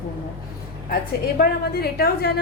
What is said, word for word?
আচ্ছা, এবার আমাদের এটাও জানা